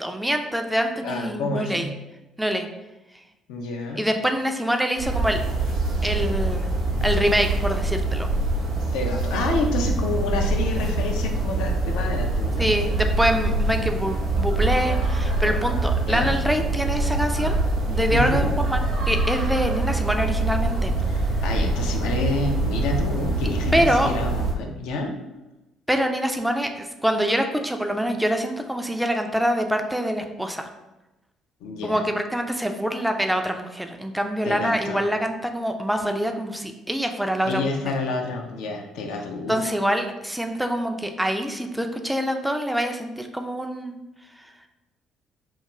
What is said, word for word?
Miento, desde antes Ah, ni ¿cómo no así? leí. No leí. Y Ya. después Nina Simone le hizo como el, el, el remake, por decírtelo. Pero, ah, entonces como una serie de referencias como de, de más adelante. Sí, después Michael Bublé. Pero el punto, Lana Del Rey tiene esa canción de The Organ Woman, que es de Nina Simone originalmente. Ay, entonces vale, mira tú, que Pero, ¿ya? Pero Nina Simone, cuando yo la escucho, por lo menos yo la siento como si ella la cantara de parte de la esposa. Ya. Como que prácticamente se burla de la otra mujer. En cambio, te Lana gato. Igual la canta como más dolida, como si ella fuera la otra ella mujer. Fuera la otra, ya, te gato. Entonces igual siento como que ahí, si tú escuchas las dos, le vayas a sentir como un